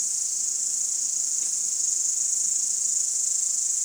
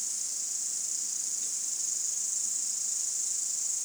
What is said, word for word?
(no speech)